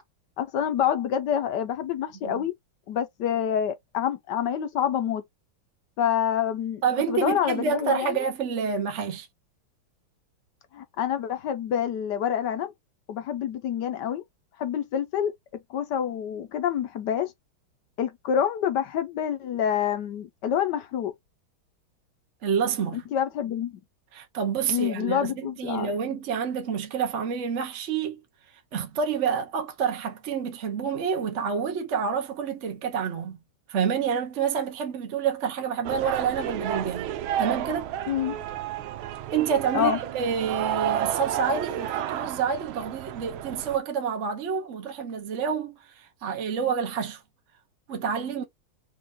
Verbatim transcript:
اصلا أنا بقعد بجد بحب المحشي قوي، بس عم... عمايله صعبة موت. طب فكنت انت بدور على بتحبي بديل اكتر حاجة ايه يعني. في المحاشي؟ انا بحب الورق العنب، وبحب البتنجان قوي، بحب الفلفل، الكوسة وكده ما بحبهاش. الكرنب بحب ال- اللي هو المحروق. الاسمر. انتي بقى بتحبي مين؟ طب بصي، امم يعني اللي يا هو بيكون ستي آه. لو انت عندك مشكلة في عميل المحشي، اختاري بقى اكتر حاجتين بتحبهم ايه، وتعودي تعرفي كل التركات عنهم. فاهماني؟ يعني انت مثلا بتحبي، بتقولي اكتر حاجة بحبها الورق العنب والباذنجان، تمام كده. مم. انت هتعملي اه. آه، الصلصه عادي، وتحطي الرز عادي، وتاخديه دقيقتين سوا كده مع بعضيهم، وتروحي منزلاهم ع- اللي هو الحشو، وتعلمي